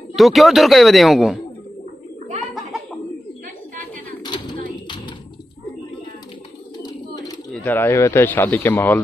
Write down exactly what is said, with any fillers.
तू क्यों तुर कई वधे को इधर आए हुए थे शादी के माहौल